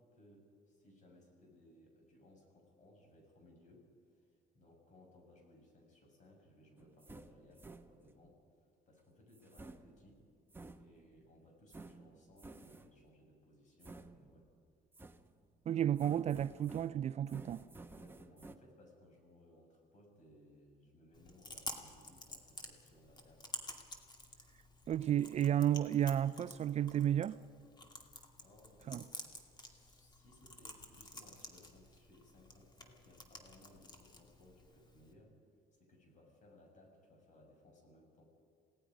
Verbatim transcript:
Que si jamais c'était du onze contre onze, je vais être au milieu. Donc quand on va jouer du cinq sur cinq, je vais jouer par derrière devant. Parce qu'en fait le terrain est petit et on va tous jouer ensemble et changer de position. Ouais. Ok, donc en gros tu attaques tout le temps et tu défends tout le temps. En fait parce qu'on joue entre potes et je me mets devant la Ok, et il y, y a un poste sur lequel tu es meilleur? Enfin...